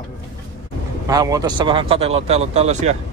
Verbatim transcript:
Mähän voin tässä vähän katsella, täällä on tällaisia